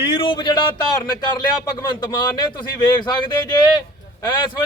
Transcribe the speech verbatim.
ਕੀ ਰੂਪ ਜਿਹੜਾ ਧਾਰਨ ਕਰ ਲਿਆ ਭਗਵੰਤ ਮਾਨ ਨੇ, ਤੁਸੀਂ ਵੇਖ ਸਕਦੇ ਜੇ। ਇਸ